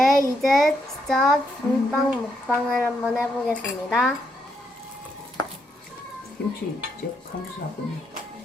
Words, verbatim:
네, 이제 진짜 김빵 먹방을 한번 해보겠습니다. 김치 이제 감시하고